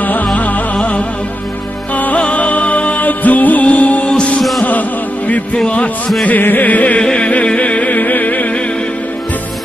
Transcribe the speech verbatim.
a duša mi plače.